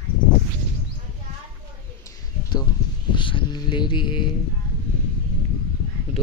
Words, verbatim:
तो सन ले रही है।